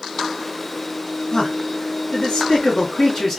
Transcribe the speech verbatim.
Ah, the despicable creatures